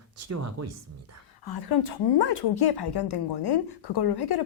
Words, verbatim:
치료하고 있습니다. 아, 그럼 정말 조기에 발견된 거는 그걸로 해결을